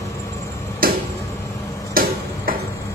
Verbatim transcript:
(no speech)